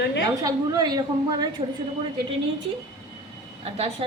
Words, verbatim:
লাউ শাকগুলো এইরকমভাবে ছোটো ছোটো করে কেটে নিয়েছি আর তার সাথে